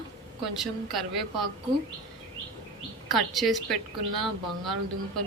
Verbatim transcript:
కొంచెం కరివేపాకు, కట్ చేసి పెట్టుకున్న బంగాళదుంపలు,